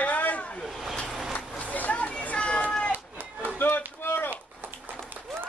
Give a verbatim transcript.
guys.